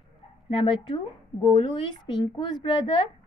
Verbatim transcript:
Number two, Golu is Pinku's brother.